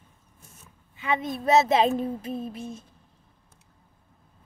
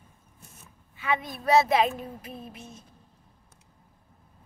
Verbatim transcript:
Happy birthday, new baby.